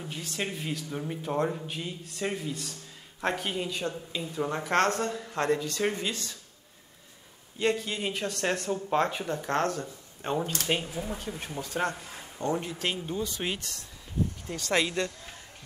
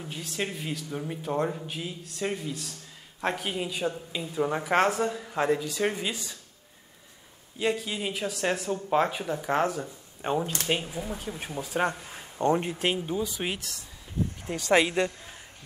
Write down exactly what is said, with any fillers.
de serviço, dormitório de serviço. Aqui a gente já entrou na casa, área de serviço. E aqui a gente acessa o pátio da casa, onde tem, vamos aqui, vou te mostrar, onde tem duas suítes que tem saída